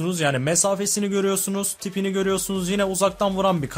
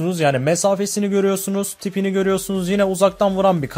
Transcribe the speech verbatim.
Yani mesafesini görüyorsunuz, tipini görüyorsunuz. Yine uzaktan vuran bir